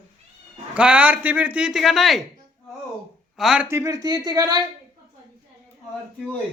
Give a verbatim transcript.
काय आरती बिरती येते का नाही? आरती बिरती येते का नाही? आरती होय.